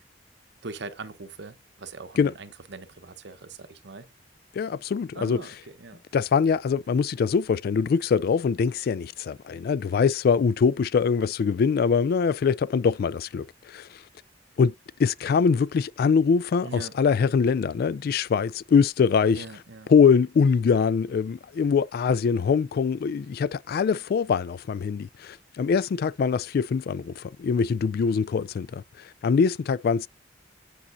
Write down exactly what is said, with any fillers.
Durch halt Anrufe, was ja auch genau. ein Eingriff in deine Privatsphäre ist, sag ich mal. Ja, absolut. Also, ah, okay, ja. das waren ja, also man muss sich das so vorstellen, du drückst da drauf und denkst ja nichts dabei. Ne? Du weißt zwar utopisch da irgendwas zu gewinnen, aber naja, vielleicht hat man doch mal das Glück. Und es kamen wirklich Anrufer ja. aus aller Herren Länder, ne? Die Schweiz, Österreich, ja, ja. Polen, Ungarn, ähm, irgendwo Asien, Hongkong. Ich hatte alle Vorwahlen auf meinem Handy. Am ersten Tag waren das vier, fünf Anrufer, irgendwelche dubiosen Callcenter. Am nächsten Tag waren es